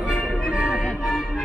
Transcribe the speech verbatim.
(no speech)